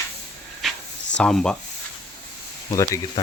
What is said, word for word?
సాంబ మొదటి గీత